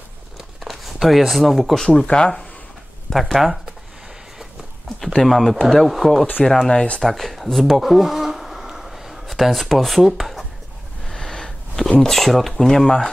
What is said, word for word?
To jest znowu koszulka taka. Tutaj mamy pudełko, otwierane jest tak z boku w ten sposób. Tu nic w środku nie ma.